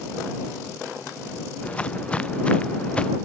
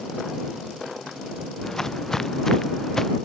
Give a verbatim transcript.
(no speech)